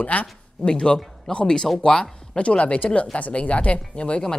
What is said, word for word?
áp bình thường, nó không bị xấu quá. Nói chung là về chất lượng ta sẽ đánh giá thêm. Nhưng với cái màn